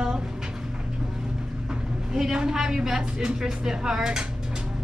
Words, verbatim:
They don't have your best interest at heart.